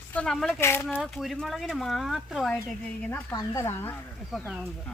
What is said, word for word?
ഇപ്പൊ നമ്മൾ കയറുന്നത് കുരുമുളകിന് മാത്രമായിട്ട് ഇട്ടിരിക്കുന്ന പന്തലാണ് ഇപ്പൊ കാണുന്നത്.